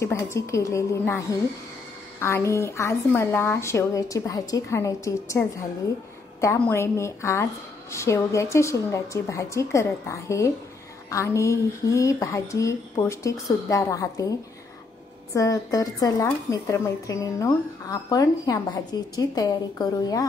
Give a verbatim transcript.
भाजी केलेली नाही आणि आज मला शेवग्याची भाजी खाण्याची इच्छा झाली, त्यामुळे मी आज शेवग्याच्या शेंगाची भाजी करत आहे। आणि ही भाजी पौष्टिक सुद्धा राहते। तर चला मित्रमैत्रिणींनो, आपण ह्या भाजीची तयारी करूया।